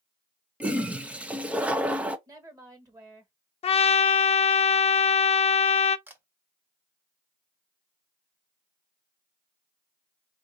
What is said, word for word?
Never mind where.